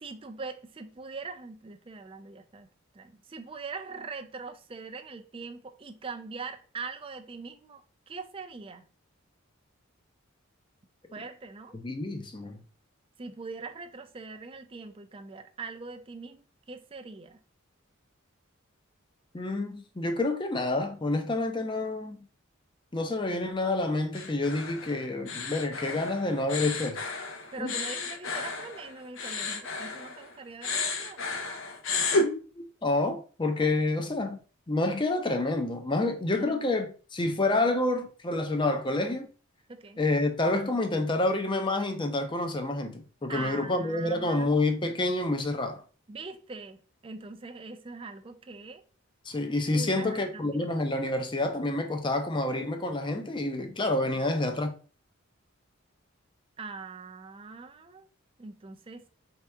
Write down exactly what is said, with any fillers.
Si tú si pudieras, estoy hablando ya está extraño, si pudieras retroceder en el tiempo y cambiar algo de ti mismo, ¿qué sería? Fuerte, ¿no? De mí mismo. Si pudieras retroceder en el tiempo y cambiar algo de ti mismo, ¿qué sería? Mm, yo creo que nada, honestamente no, no se me viene nada a la mente que yo diga que, ver, qué ganas de no haber hecho esto. Pero tú me dijiste que eras tremendo en el colegio, ¿eso no te gustaría haber cambiado? No, porque, o sea, no es que era tremendo. Más, bien, yo creo que si fuera algo relacionado al colegio, Ok. eh, tal vez como intentar abrirme más e intentar conocer más gente, porque mi grupo de amigos era como Ah, muy pequeño y muy cerrado. ¿viste? Entonces eso es algo que Sí, y sí siento pudieras que por lo cambiar. menos en la universidad también me costaba como abrirme con la gente y claro, venía desde atrás. Ah, entonces